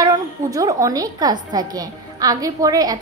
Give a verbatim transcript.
কারণ পুজোর অনেক কাজ থাকে, আগে পরে এত